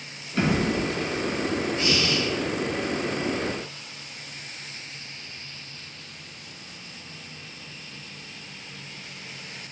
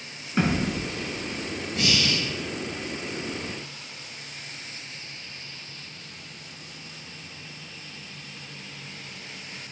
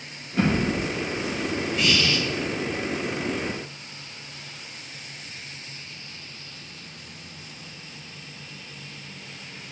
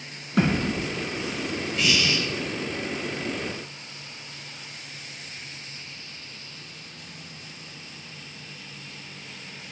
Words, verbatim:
(no speech)